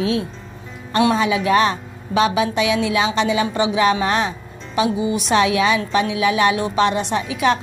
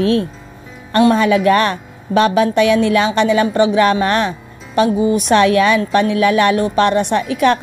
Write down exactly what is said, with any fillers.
Ang mahalaga, babantayan nila ang kanilang programa, pangguhusayan pa nila lalo para sa ikaka